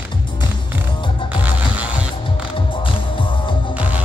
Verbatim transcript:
(no speech)